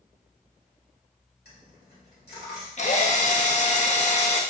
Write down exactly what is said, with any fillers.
(no speech)